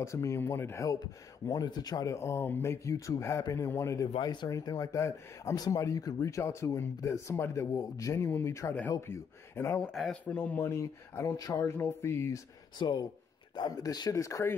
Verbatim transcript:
to me and wanted help, wanted to try to um, make YouTube happen and wanted advice or anything like that, I'm somebody you could reach out to, and that's somebody that will genuinely try to help you. And I don't ask for no money. I don't charge no fees. So I'm, this shit is crazy.